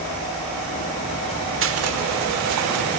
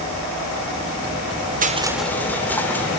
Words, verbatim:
(no speech)